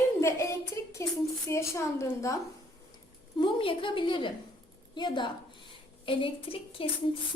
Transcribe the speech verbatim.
Evimde elektrik kesintisi yaşandığında mum yakabilirim ya da elektrik kesintisi